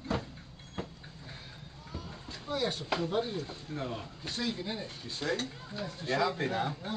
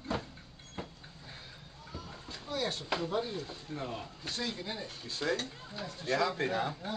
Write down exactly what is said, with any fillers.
Oh yes, I feel better. No. Deceiving, isn't it? You see? Yeah, you're happy now? Yeah.